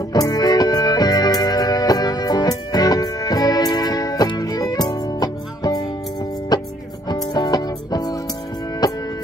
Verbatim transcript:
(no speech)